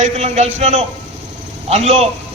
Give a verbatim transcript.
నాయకులను కలిసినాను. అందులో